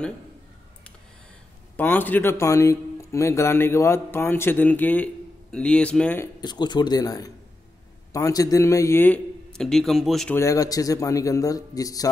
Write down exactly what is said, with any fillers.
पाँच लीटर पानी में गलाने के बाद पाँच छः दिन के लिए इसमें इसको छोड़ देना है। पाँच छः दिन में ये डिकम्पोस्ट हो जाएगा अच्छे से पानी के अंदर, जिस